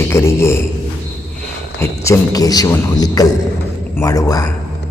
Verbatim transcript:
ವೀಕ್ಷಕರಿಗೆ H M Keshavan Hulikal ಮಾಡುವ